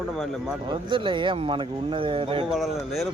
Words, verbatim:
వద్దులే, ఏం మనకు ఉన్నది